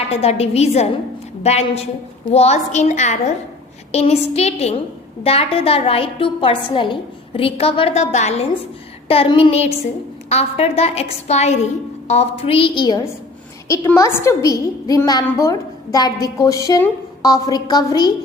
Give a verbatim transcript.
that the division bench was in error in stating that the right to personally recover the balance terminates after the expiry of three years. It must be remembered that the question of recovery